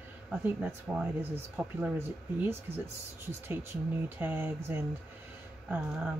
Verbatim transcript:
I think that's why it is as popular as it is, because it's she's teaching new tags and um,